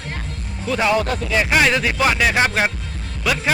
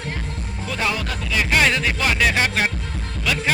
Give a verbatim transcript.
ผู้เฒ่าถ้าสิได้ค่ายถ้าสิป้อนได้ครับกันเบิด